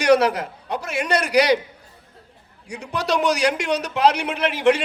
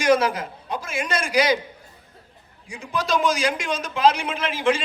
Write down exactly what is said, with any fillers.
வந்தாங்க. அப்புறம் என்ன இருக்கு முப்பத்தி ஒன்பது எம்பி வந்து பார்லிமெண்ட்ல நீங்க வெளி